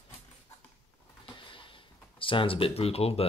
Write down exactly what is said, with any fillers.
Sounds a bit brutal, but